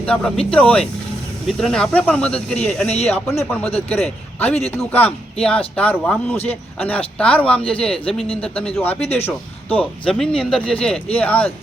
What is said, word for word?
આપણા મિત્ર હોય, મિત્રને આપણે પણ મદદ કરીએ અને એ આપણને પણ મદદ કરે, આવી રીતનું કામ એ આ સ્ટાર વામનું છે. અને આ સ્ટાર વામ જે છે જમીનની અંદર તમે જો આપી દેશો તો જમીનની અંદર જે છે એ આ